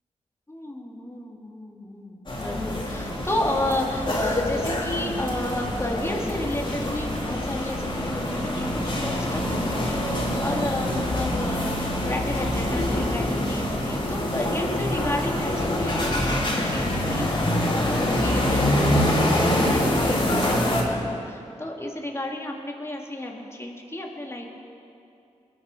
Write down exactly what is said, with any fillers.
हुँ, हुँ, हुँ, हुँ। ज़रूर। तो अ अ, जैसे कि अ, करियर से रिलेटेड भी बहुत सारी ऐसी चीज़ें होती हैं कि कुछ स्टेप्स होते हैं जो और अ, मतलब रटे रहते हैं ना कहीं न कहीं। तो करियर से रिगार्डिंग ऐसी कोई चीज़ है कि मतलब कि अ, जैसे कि आपने नॉलेज गेन की है, तो इस रिगार्डिंग आपने कोई ऐसी हैबिट चेंज की है अपने लाइफ में?